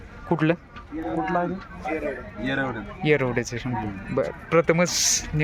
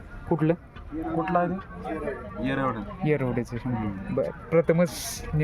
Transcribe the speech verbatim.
कुठलं कुठलं आहे येरवडे येरवडेचं बरं प्रथमच